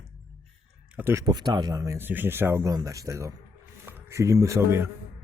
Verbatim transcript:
A to już powtarzam, więc już nie trzeba oglądać tego. Siedzimy sobie